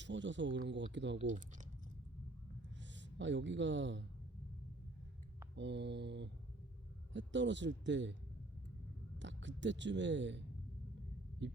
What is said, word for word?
추워져서 그런 것 같기도 하고. 아, 여기가 어, 해 떨어질 때 딱 그때쯤에